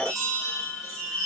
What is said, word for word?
(no speech)